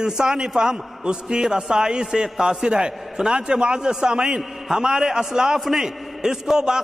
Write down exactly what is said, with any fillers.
इंसानी फहम उसकी रसाई से कासिर है। सुनाचे मुअज़्ज़ज़ सामीन, हमारे असलाफ ने इसको